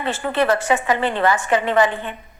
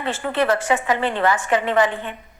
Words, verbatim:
विष्णु के वक्षस्थल में निवास करने वाली हैं।